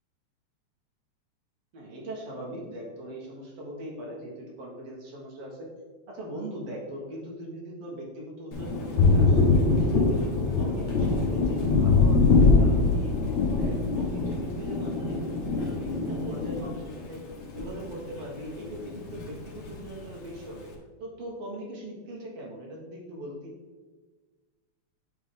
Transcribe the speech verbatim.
না, এটা স্বাভাবিক। দেখ, তোর এই সমস্যাটা হতেই পারে যেহেতু একটু কনফিডেন্স সমস্যা আছে। আচ্ছা বন্ধু, দেখ তোর কিন্তু, তুই যদি তোর ব্যক্তিগত উন্নয়ন নিয়ে যদি কাজ করতে চাস, তোর কিন্তু সবচেয়ে ভালো হওয়ার কথা কারণ কি, দেখ তোর কিন্তু বিভিন্ন ধরনের আহ, বিভিন্ন পর্যায়ের মানুষের সাথে যোগাযোগ করতে পারবি, এটা কিন্তু তোর ব্যক্তিগত উন্নয়নের জন্য বেশ সহায়ক। তো তোর কমিউনিকেশন স্কিলটা কেমন, এটা যদি একটু বলতি।